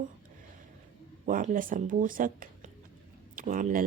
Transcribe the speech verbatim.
وعاملة سمبوسك وعاملة